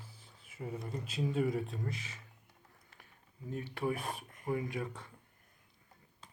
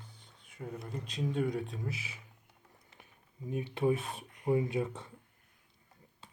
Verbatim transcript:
Şöyle bakın, Çin'de üretilmiş New Toys oyuncak